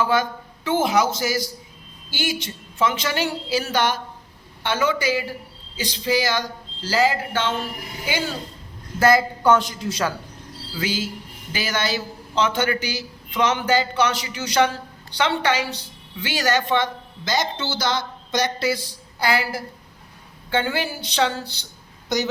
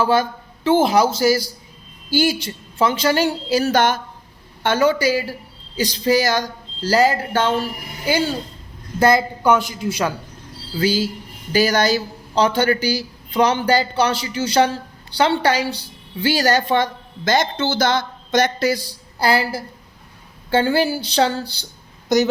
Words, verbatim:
our two houses, each functioning in the allotted sphere laid down in that constitution. We derive authority from that constitution. Sometimes we refer back to the practice and conventions